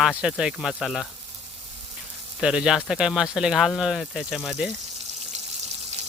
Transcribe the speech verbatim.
अशाचा एक मसाला. तर जास्त काय मसाले घालणार नाही त्याच्यामध्ये.